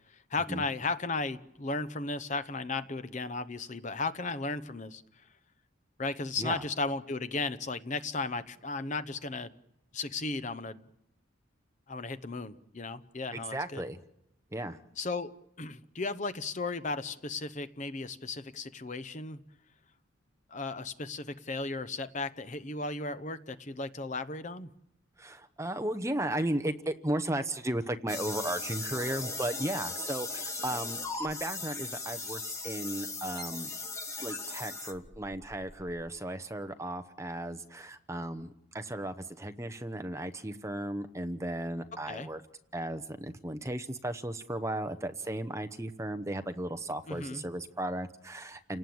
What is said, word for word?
How can I, how can I learn from this? How can I not do it again, obviously, but how can I learn from this? Right? Because it's yeah. not just I won't do it again. It's like next time I, I'm not just going to succeed. I'm going to, I'm going to hit the moon, you know? Yeah. No, exactly. Yeah. So do you have like a story about a specific, maybe a specific situation, uh, a specific failure or setback that hit you while you were at work that you'd like to elaborate on? Uh, well, yeah, I mean, it, it more so has to do with like my overarching career, but yeah, so um, my background is that I've worked in um, like tech for my entire career. So I started off as um, I started off as a technician at an I T firm, and then okay. I worked as an implementation specialist for a while at that same I T firm. They had like a little software mm-hmm. as a service product.